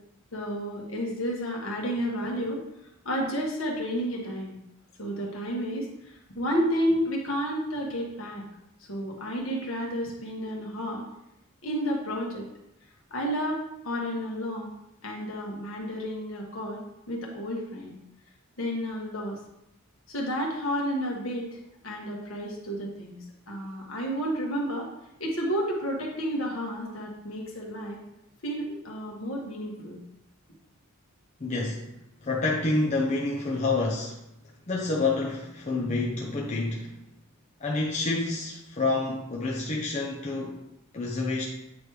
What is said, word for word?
So, is this uh, adding a value or just uh, draining a time? So, the time is one thing we can't uh, get back. So, I did rather spend an hour in the project I love or an along and a Mandarin uh, call with an old friend, then a loss. So, that hour in a bit and a price to the things. Uh, I won't remember. It's about protecting the house that makes a life feel uh, more meaningful. Yes, protecting the meaningful hours. That's a wonderful way to put it. And it shifts from restriction to preservation.